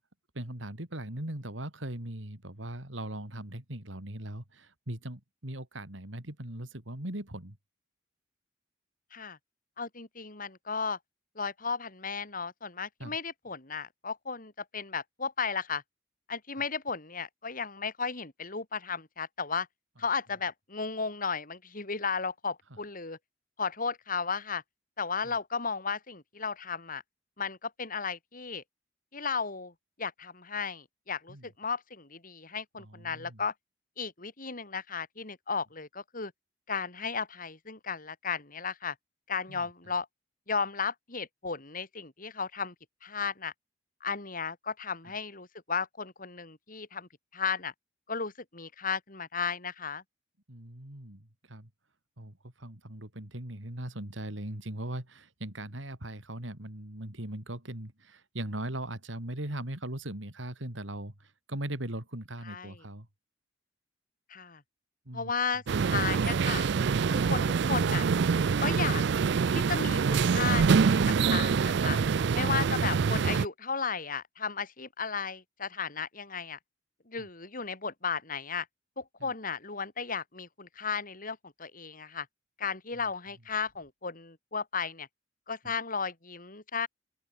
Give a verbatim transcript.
เป็นคำถามที่แปลกนิดหนึ่ง แต่ว่าเคยมีแบบว่าเราลองทำเทคนิคเหล่านี้แล้ว มีจัง มีโอกาสไหนไหมที่มันรู้สึกว่าไม่ได้ผล? ค่ะ เอาจริง ๆ มันก็ร้อยพ่อพันแม่เนาะ ส่วนมากทคี่รับ ไม่ได้ผลน่ะ ก็คนจะเป็นแบบทั่วไปแหละค่ะ อันที่ไมครับ ่ได้ผลเนี่ย ก็ยังไม่ค่อยเห็นเป็นรูปธรรมชัด แต่ว่าอเขาอาจจะแบา บงง ๆ หน่อย บาง ที เวลาเราขอบคคุะ ณ หรือขอโทษเขาอะค่ะ แต่ว่าเราครับ ก็มองว่าสิ่งที่เราทำอะ มันก็เป็นอะไรที่ ที่เราอยากทำให้ อยากอรืู้สึกม มอบสิ่งดี ๆ ให้คอ๋น ๆ นั้น แล้วก็อ อีกวิธีหนึ่งนะคะที่นึกออกเลย ก็คือการให้อภัยซึ่งกันและกันเนี่ยแหละค่ะ การอืม ยอมรครับ อ ยอมรับเหตุผลในสิ่งที่เขาทำผิดพลาดน่ะ อันเนี้ยก็ทำคใรหั้บ รู้สึกว่า คนคนหนึ่งที่ทำผิดพลาดน่ะ ก็รู้สึกมีค่าขึ้นมาได้นะคะ อืม ครับ โอ้ ก็ฟัง ฟังดูเป็นเทคนิคที่น่าสนใจเลยจริง ๆ เพราะว่าอย่างการให้อภัยเขาเนี่ย มัน บางทีมันก็เป็น อย่างน้อยเราอาจจะไม่ได้ทำให้เขารู้สึกมีค่าขึ้น แต่เราก็ไม่ได้ไปลดคุณค่าใชในตัวเข่ า ค่ะ เพราะอืม ว่าสุดท้ายเนี่ยค่ะ คือคนทุกคนน่ะ ก็อยากที่จะมีคุณค่าในสิ่งต่าง ๆ อะค่ะ ไม่ว่าจะแบบคนอายุเท่าไรอะ ทำอาชีพอะไร สถานะยังไงอะ หรครับ ืออยู่ในบทบาทไหนอะ ทุกคครับ นน่ะล้วนแต่อยากมีคุณค่าในเรื่องของตัวเองอะค่ะ การที่อืเราให้ม ค่าของคนทั่วไปเนี่ย ก็ครสัร้บ างรอยยิ้ม สร้าง